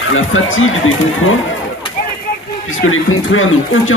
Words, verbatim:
la fatigue des comptoirs, puisque les comptoirs n'ont aucun